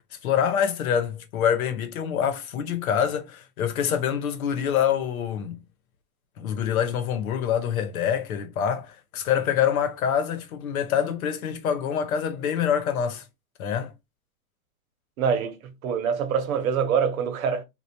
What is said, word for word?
explorar mais, tá ligado? Tipo, o Airbnb tem um, a full de casa. Eu fiquei sabendo dos guri lá, o, os guri lá de Novo Hamburgo, lá do Redecker e pá, que os caras pegaram uma casa, tipo, metade do preço que a gente pagou, uma casa bem melhor que a nossa, tá ligado? Não, a gente, pô, nessa próxima vez agora, quando o cara